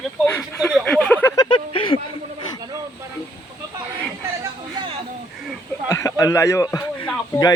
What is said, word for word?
May pawisin tuloy ako. Paano mo naman ang gano'n? Parang, parang, talaga kuya. Ang layo. Guys.